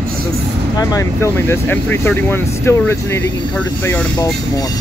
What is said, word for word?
At the time I'm filming this, M three thirty-one is still originating in Curtis Bay Yard in Baltimore.